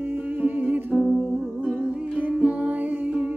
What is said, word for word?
Holy night.